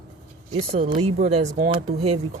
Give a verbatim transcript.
It's a Libra that's going through heavy